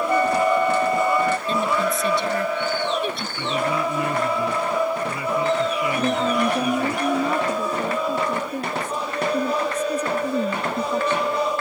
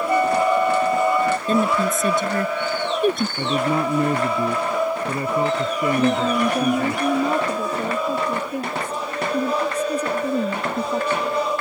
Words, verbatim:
Then the prince said to her, "You can..." I did not know the Duke, but I felt ashamed of Caesar. Remarkable for a healthy appearance, and an exquisite bloom of complexion.